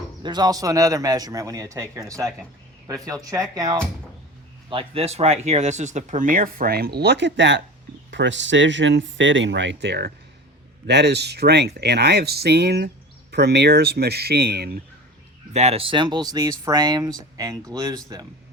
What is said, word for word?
There's also another measurement we need to take here in a second. But if you'll check out like this right here, this is the Premier frame. Look at that precision fitting right there. That is strength. And I have seen Premier's machine that assembles these frames and glues them.